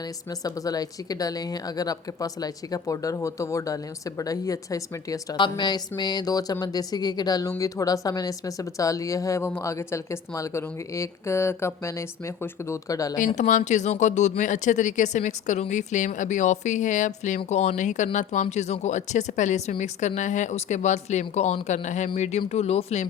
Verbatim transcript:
इसमें सब्ज़ इलायची के डाले हैं, अगर आपके पास इलायची का पाउडर हो तो वो डालें, उससे बड़ा ही अच्छा इसमें टेस्ट आता है। अब मैं इसमें दो चम्मच देसी घी के डालूंगी, थोड़ा सा मैंने इसमें से बचा लिया है, वो मैं आगे चल के इस्तेमाल करूंगी। एक कप मैंने इसमें खुश्क दूध का डाला। इन तमाम चीज़ों को दूध में अच्छे तरीके से मिक्स करूंगी। फ्लेम अभी ऑफ ही है, फ्लेम को ऑन नहीं करना, तमाम चीज़ों को अच्छे से पहले इसमें मिक्स करना है, उसके बाद फ्लेम को ऑन करना है। Medium to low flame